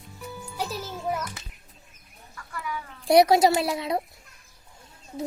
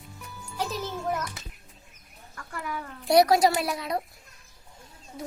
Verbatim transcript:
అయితే నేను కూడా అక్కడ కొంచెం మెల్లగాడు